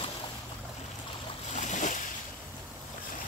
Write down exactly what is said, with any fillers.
(no speech)